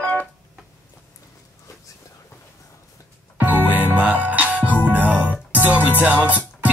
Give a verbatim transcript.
Who am I? Who knows? Story time.